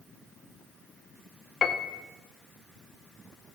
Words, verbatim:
(no speech)